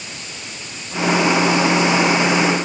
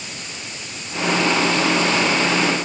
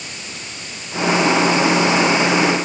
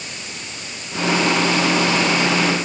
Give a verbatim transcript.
(no speech)